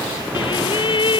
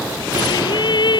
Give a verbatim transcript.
(no speech)